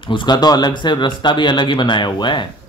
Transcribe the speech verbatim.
उसका तो अलग से रास्ता भी अलग ही बनाया हुआ है।